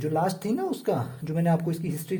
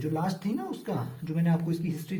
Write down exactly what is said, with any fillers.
जो लास्ट थी ना उसका, जो मैंने आपको इसकी हिस्ट्री